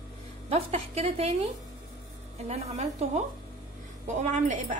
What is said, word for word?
بفتح كده تاني اللي انا عملته اهو، واقوم عامله ايه بقى،